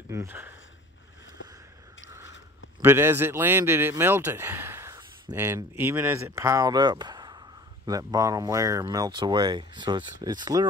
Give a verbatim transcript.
But as it landed, it melted. And even as it piled up, that bottom layer melts away. So it's it's literally